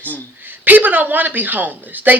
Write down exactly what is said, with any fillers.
Mm. People don't want to be homeless. They